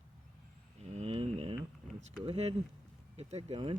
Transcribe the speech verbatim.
And now let's go ahead and get that going.